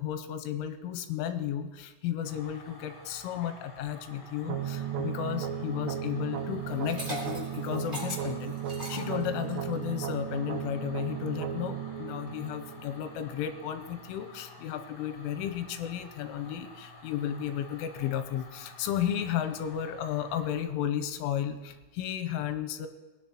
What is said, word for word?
host was able to smell you. He was able to get so much attached with you because he was able to connect with you because of this pendant. She told that I will throw this uh, pendant right away. He told that no, now you have developed a great bond with you. You have to do it very ritually, then only you will be able to get rid of him. So he hands over uh, a very holy soil. He hands